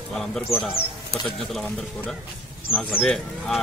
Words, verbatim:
వాళ్ళందరూ కూడా కృతజ్ఞతలు అందరూ కూడా నాకు అదే